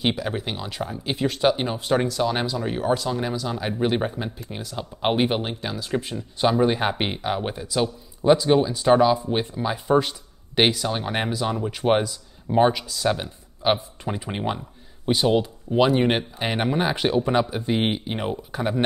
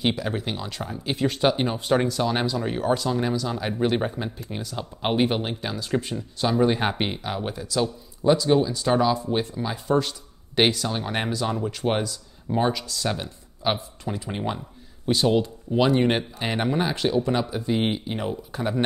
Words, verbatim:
keep everything on track. If you're st you know, starting to sell on Amazon, or you are selling on Amazon, I'd really recommend picking this up. I'll leave a link down in the description. So I'm really happy uh, with it. So let's go and start off with my first day selling on Amazon, which was March seventh of twenty twenty-one. We sold one unit, and I'm gonna actually open up the, you know, kind of